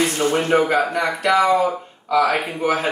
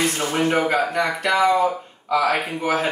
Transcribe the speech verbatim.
and a window got knocked out, uh, I can go ahead